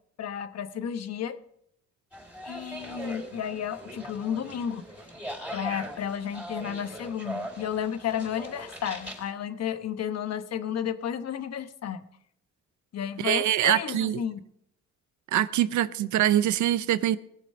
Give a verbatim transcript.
pra, pra cirurgia. E, e aí, tipo, num domingo, pra, pra ela já internar na segunda. E eu lembro que era meu aniversário. Aí ela inter, internou na segunda depois do meu aniversário. E aí foi, É, foi isso, aqui, assim. aqui pra, pra gente, assim, a gente depende